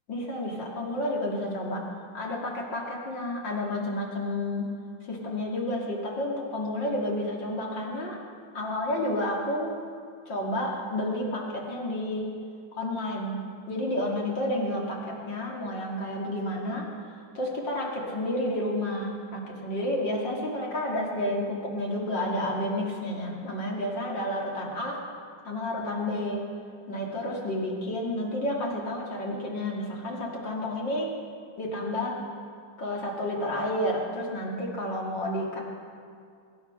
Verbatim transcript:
Bisa bisa, pemula juga bisa coba. Ada paket-paketnya, ada macam-macam sistemnya juga sih. Tapi untuk pemula juga bisa coba karena awalnya juga aku coba beli paketnya di online. Jadi di online itu ada yang jual paketnya, mau yang kayak bagaimana. Terus kita rakit sendiri di rumah, rakit sendiri. Biasanya sih mereka ada sediain pupuknya juga, ada A B mixnya. Namanya biasanya ada larutan A sama larutan B. Nah itu harus dibikin, nanti dia kasih tahu cara bikinnya. Misalkan satu kantong ini ditambah ke satu liter air, terus nanti kalau mau di